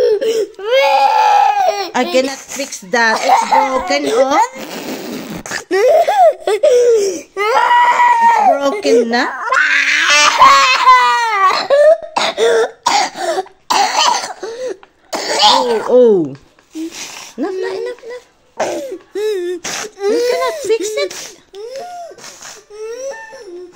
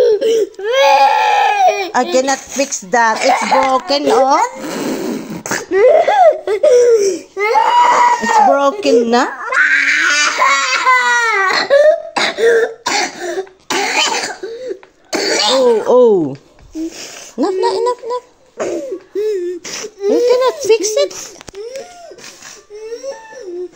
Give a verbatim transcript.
I cannot fix that. It's broken, oh. It's broken na. Oh, oh. Enough, enough, enough, enough. You cannot fix it.